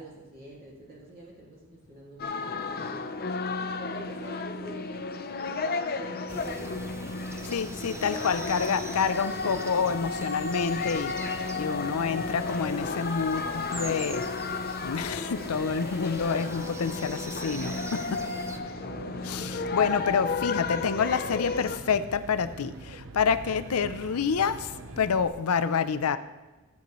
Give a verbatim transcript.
la sociedad, etcétera. Entonces ya me quedé más investigando. Sí, sí, tal cual, carga, carga un poco emocionalmente y, y uno entra como en ese mood de todo el mundo es un potencial asesino. Bueno, pero fíjate, tengo la serie perfecta para ti, para que te rías, pero barbaridad.